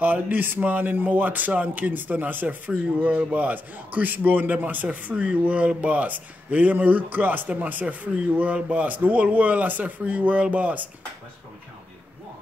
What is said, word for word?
All this morning, I watch Sean Kingston, I say free world boss. Chris Brown, them I say free world boss. You hear me? Rick Ross, them I say free world boss. The whole world I say free world boss.